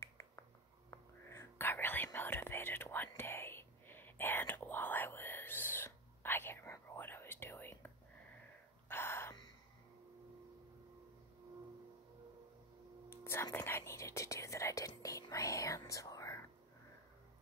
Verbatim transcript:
got really motivated one day, and while I was, I can't remember what I was doing, um, something I needed to do that I didn't need my hands for.